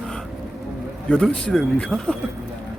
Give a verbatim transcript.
여덟 시 되는가?